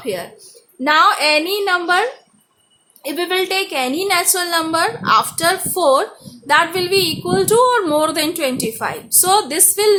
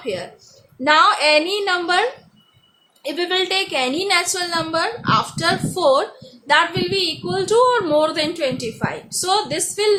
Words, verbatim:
here. Now any number, if we will take any natural number after four, that will be equal to or more than twenty-five. So this will